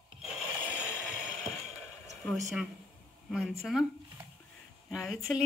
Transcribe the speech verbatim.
Спросим Мэнсона, нравится ли